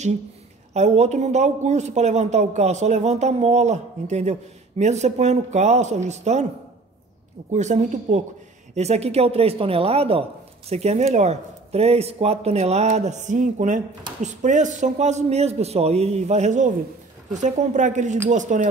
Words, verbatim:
Aí o outro não dá o curso para levantar o carro, só levanta a mola, entendeu? Mesmo você põe no calço, ajustando, o curso é muito pouco. Esse aqui que é o três toneladas, ó, esse aqui é melhor. três, quatro toneladas, cinco, né? Os preços são quase os mesmos, pessoal, e vai resolver. Se você comprar aquele de duas toneladas,